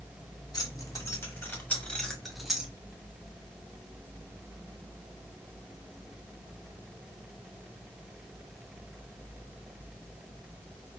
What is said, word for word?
(no speech)